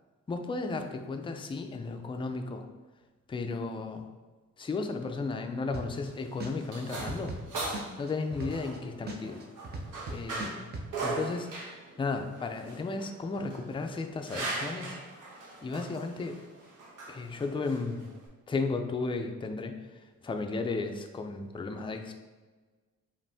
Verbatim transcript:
Vos podés darte cuenta, sí, en lo económico, pero si vos a la persona no la conocés económicamente hablando, no tenés ni idea en qué está metido. Eh, entonces, nada, para, el tema es cómo recuperarse estas adicciones. Y básicamente, eh, yo tuve, tengo, tuve y tendré familiares con problemas de adicción.